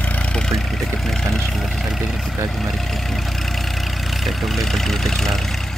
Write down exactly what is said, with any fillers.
Hopefully kita कितने आसानी से लग सकते हैं कि आज हमारी खेती ट्रैक्टर ले कर चला रहे हैं।